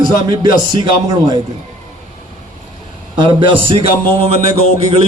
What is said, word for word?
में बयासी काम गणवाए थे और बयासी कामों में मैंने गाँव की गली